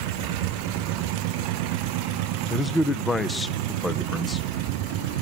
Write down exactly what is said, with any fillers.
That is good advice, replied the prince.